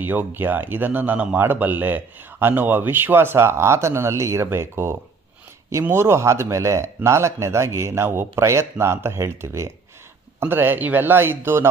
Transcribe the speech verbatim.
ಯೋಗ್ಯ, ಇದನ್ನು ನಾನು ಮಾಡಬಲ್ಲೆ ಅನ್ನುವ ವಿಶ್ವಾಸ ಆತನಲ್ಲಿ ಇರಬೇಕು. ಈ ಮೂರು ಆದಮೇಲೆ ನಾಲ್ಕನೇದಾಗಿ ನಾವು ಪ್ರಯತ್ನ ಅಂತ ಹೇಳ್ತೀವಿ. ಅಂದರೆ ಇವೆಲ್ಲ ಇದ್ದು